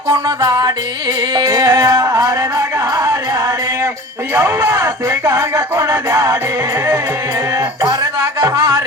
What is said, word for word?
ಕುಣದಾಡಿ ಹರಿದಾಗ ಹಾರ್ಯಾಡಿ ಯವ್ವ ಸಿಕ್ಕಂಗ ಕುಣದಾಡಿ ಹರಿದಾಗ ಹಾರಿ